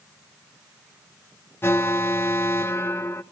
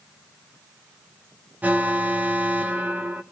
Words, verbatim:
(no speech)